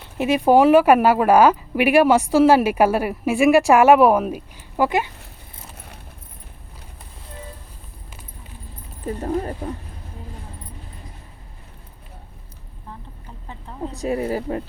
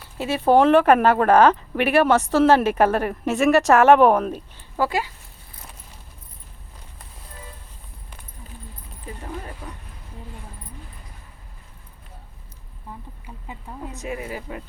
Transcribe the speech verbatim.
ఇది ఫోన్లో కన్నా కూడా విడిగా మస్తుందండి కలర్, నిజంగా చాలా బాగుంది. ఓకే తీద్దాం రేపు చీర రేపు